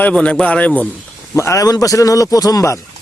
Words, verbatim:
আড়াই মন একবার আড়াই মন আড়াই মন পাচ্ছিলেন হলো প্রথমবার